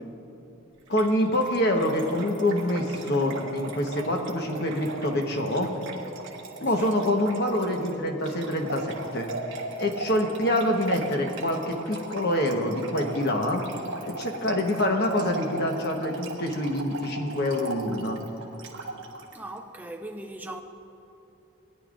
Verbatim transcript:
Con i pochi euro che comunque ho messo in queste quattro cinque cripto che ho, mo sono con un valore di trentasei trentasette e ho il piano di mettere qualche piccolo euro di qua e di là e cercare di fare una cosa di bilanciarle tutte sui venticinque euro l'una. Ah, ok, quindi diciamo